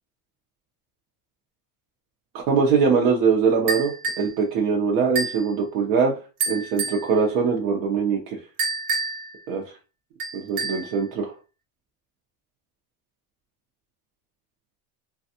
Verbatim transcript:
¿Cómo se llaman los dedos de la mano? El pequeño anular, el segundo pulgar, el centro corazón, el gordo meñique. Ah, pues el del centro.